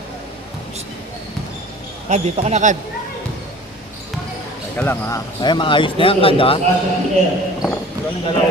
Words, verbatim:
Kad, dito ka na, Kad. Teka lang ha. Kaya maayos na yan, Kad ha.